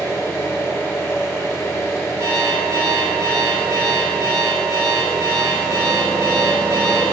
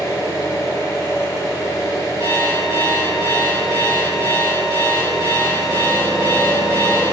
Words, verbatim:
(no speech)